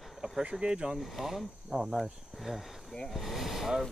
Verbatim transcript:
a pressure gauge on, on them. Oh, nice. Yeah. Yeah. I